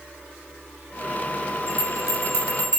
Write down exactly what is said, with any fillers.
(no speech)